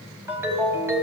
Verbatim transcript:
(no speech)